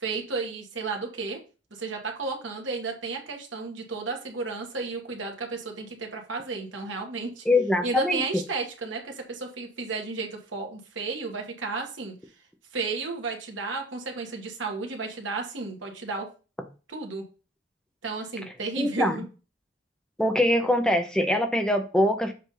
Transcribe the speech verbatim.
feito aí, sei lá do que, você já tá colocando e ainda tem a questão de toda a segurança e o cuidado que a pessoa tem que ter para fazer. Então, realmente, Exatamente. E ainda tem a estética, né? Porque se a pessoa fizer de um jeito feio, vai ficar assim, feio, vai te dar consequência de saúde, vai te dar assim, pode te dar tudo. Então, assim, terrível. Então, o que que acontece? Ela perdeu a boca,